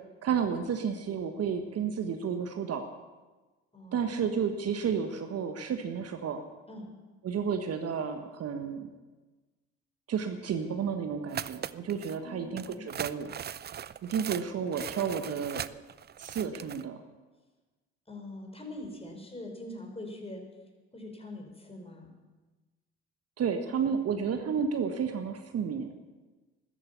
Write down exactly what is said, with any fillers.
看到文字信息，我会跟自己做一个疏导，但哦。是就即使有时候视频的时候，嗯。我就会觉得很就是紧绷的那种感觉，我就觉得他一定会指责我，一定会说我挑我的刺什么的。嗯，他们以前是经常会去会去挑你的刺吗？对，他们我觉得他们对我非常的负面。